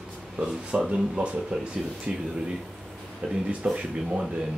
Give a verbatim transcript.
a sudden loss of appetite. You see the teeth is really, I think this dog should be more than